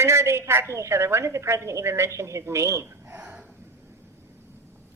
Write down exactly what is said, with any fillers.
When are they attacking each other? When did the president even mention his name?